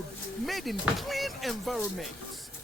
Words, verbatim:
made in clean environments.